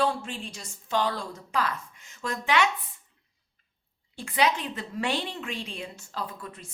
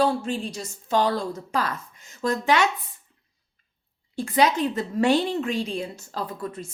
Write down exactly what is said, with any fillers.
don't really just follow the path. Well, that's exactly the main ingredient of a good research.